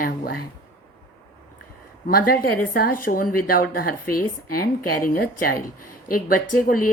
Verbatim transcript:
हुआ है। Mother Teresa shown without her face and carrying a child, एक बच्चे को लिए